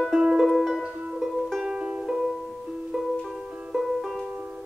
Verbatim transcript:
(no speech)